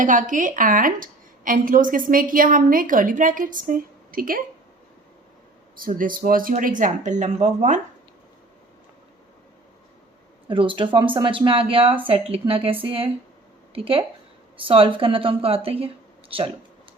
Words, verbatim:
लगा के and enclose किस में किया हमने, कर्ली ब्रैकेट्स में, ठीक है। So this was your example number one. Roster form समझ में आ गया, सेट लिखना कैसे है, ठीक है, सॉल्व करना तो हमको आता ही है। चलो